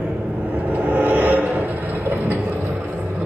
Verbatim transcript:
(no speech)